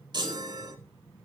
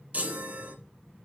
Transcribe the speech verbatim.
(no speech)